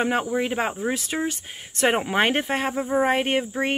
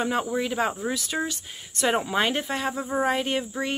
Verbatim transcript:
I'm not worried about roosters, so I don't mind if I have a variety of breeds.